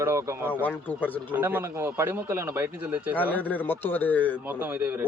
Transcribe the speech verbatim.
ఒక one two percent అంటే మనకు పడి మొక్కలు బయట నుంచి తెచ్చేది లేదు లేదు మొత్తం అది మొత్తం ఇదే